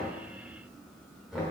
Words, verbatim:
(no speech)